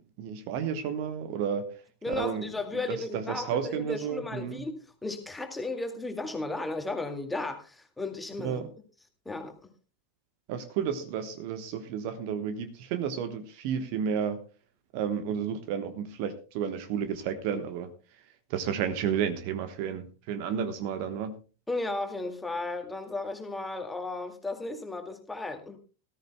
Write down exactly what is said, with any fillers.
ich war hier schon mal oder keine Genau, so ein Ahnung, Déjà-vu-Erlebnis. das, Ich das, war das auch in, Haus in kennen wir der Schule so. mal in Hm. Wien und ich hatte irgendwie das Gefühl, ich war schon mal da, ne? Ich war aber noch nie da. Und ich immer Ja. so, ja, Aber es ist cool, dass, dass, dass es so viele Sachen darüber gibt. Ich finde, das sollte viel, viel mehr ähm, untersucht werden, auch vielleicht sogar in der Schule gezeigt werden, aber das ist wahrscheinlich schon wieder ein Thema für ein, für ein anderes Mal dann, ne? ja, auf jeden Fall. Dann sage ich mal auf das nächste Mal. Bis bald.